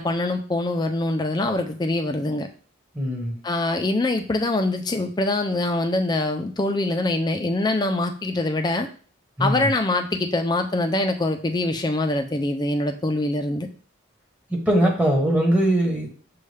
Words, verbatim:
பண்ணணும், போணும், வரணுன்றதெல்லாம் அவருக்கு தெரிய வருதுங்க. ம். ஆ என்ன இப்படிதான் வந்துச்சு. இப்படிதான் நான் வந்து அந்த தோல்வியிலருந்து நான் என்ன என்ன நான் மாத்திக்கிட்டத விட, அவர ம். நான் மாத்திக்கிட்ட மாத்துனது தான் எனக்கு ஒரு பெரிய விஷயமா அதில தெரியுது. என்னோட தோல்வியிலருந்து. இப்பங்க இப்ப அவர் வந்து